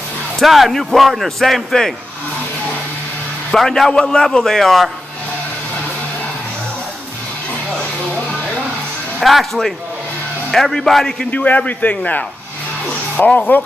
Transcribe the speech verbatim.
Time, new partner, same thing. Find out what level they are. Actually, everybody can do everything now. All hook